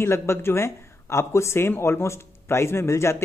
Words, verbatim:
लगभग जो है आपको सेम ऑलमोस्ट प्राइस में मिल जाते हैं।